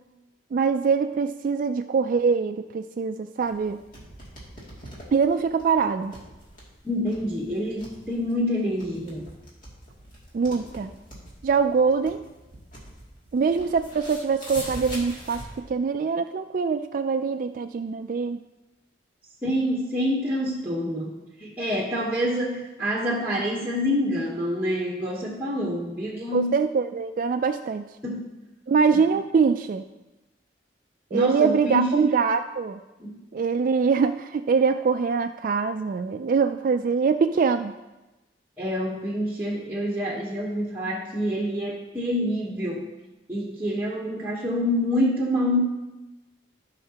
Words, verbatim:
mas ele precisa de correr, ele precisa, sabe? Ele não fica parado. Entendi. Ele tem muita energia. Muita. Já o Golden, mesmo se a pessoa tivesse colocado ele num espaço pequeno, ele era tranquilo, ele ficava ali deitadinho na dele. Sem, sem transtorno. É, talvez as aparências enganam, né? Igual você falou, o Com Beagle. certeza, engana bastante. Imagine um pincher. Ele Nossa, ia o brigar com um pinche. gato, ele ia, ele ia correr na casa, ele ia fazer, ia pequeno. É, o pincher, eu já, já ouvi falar que ele é terrível e que ele é um cachorro muito mal.